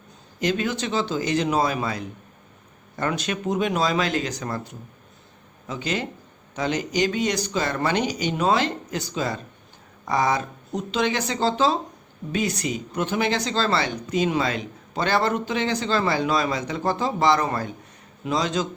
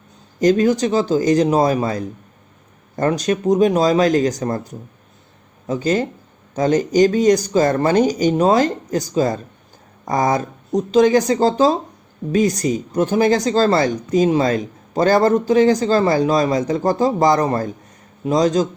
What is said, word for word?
AB হচ্ছে কত, এই যে নয় মাইল, কারণ সে পূর্বে নয় মাইলে গেছে মাত্র। ওকে, তাহলে এবি স্কোয়ার মানে এই নয় স্কোয়ার, আর উত্তরে গেছে কত, বিসি। প্রথমে গেছে কয় মাইল, তিন মাইল, পরে আবার উত্তরে গেছে কয় মাইল, নয় মাইল, তাহলে কত, বারো মাইল। নয় যোগ